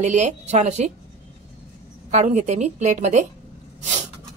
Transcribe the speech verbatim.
आलेली आहे छान अशी. काढून घेते मी प्लेट मध्ये.